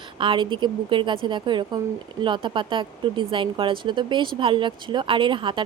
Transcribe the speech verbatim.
আর এদিকে বুকের কাছে দেখো এরকম লতা পাতা একটু ডিজাইন করা ছিল, তো বেশ ভালো লাগছিলো। আর এর হাতা